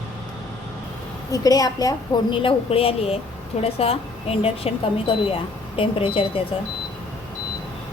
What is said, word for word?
इकडे आपल्या फोडणीला उकळी आली आहे. थोडासा इंडक्शन कमी करूया टेम्परेचर त्याचं.